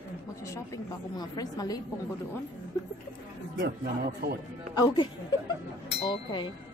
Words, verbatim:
Mag-shopping pa ako mga friends. Malipong ko doon. There, now I'll pull it. Okay. Okay.